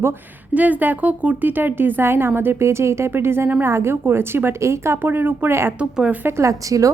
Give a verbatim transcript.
Just দেখো কুর্তিটার design, আমাদের পেজে এই টাইপের ডিজাইন আমরা আগেও করেছি, বাট এই কাপড়ের উপরে এত পারফেক্ট লাগছিল।